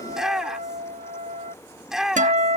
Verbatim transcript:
(no speech)